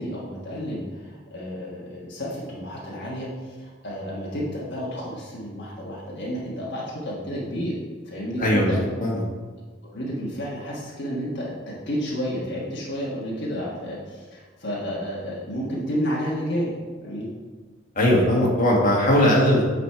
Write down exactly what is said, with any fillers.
أو بتقلل آآ سقف الطموحات العالية آآ أمّا تبدأ بقى وتاخد السلِّم واحدة، واحدة، لإنّك أنت قطعت شوط قبل كده كبير فاهمني؟ أيوه فأنت بالضبط، فاهمك. already بالفعل حاسس كده إن أنت اتّكيت شوية، تعبت شوية قبل كده ف ف آآ آآ ممكن تبني عليها اللي جاي فاهمني؟ أيوه فاهمك طبعًا، باحاول أقلل